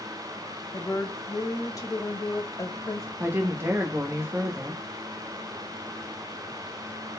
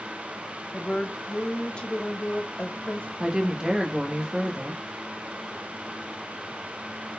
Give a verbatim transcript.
The bird flew to the window of the princess. I didn't dare go any further.